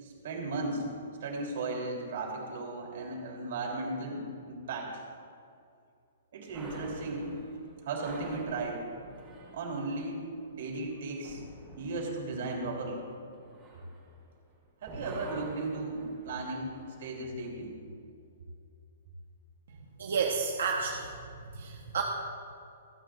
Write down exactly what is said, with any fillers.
Spend months studying soil, traffic flow, and environmental impacts. It's interesting how something we try on only daily takes years to design properly. Have you ever looked into planning stages deeply? Yes, actually. Uh,